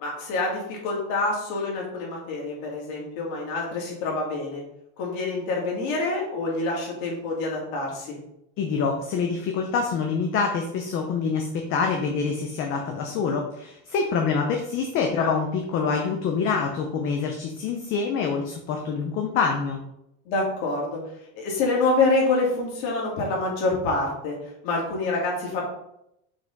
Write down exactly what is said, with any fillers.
Ma se ha difficoltà solo in alcune materie, per esempio, ma in altre si trova bene, conviene intervenire o gli lascio tempo di adattarsi? Ti dirò, se le difficoltà sono limitate, spesso conviene aspettare e vedere se si adatta da solo. Se il problema persiste, trova un piccolo aiuto mirato, come esercizi insieme o il supporto di un compagno. D'accordo. E se le nuove regole funzionano per la maggior parte, ma alcuni ragazzi fanno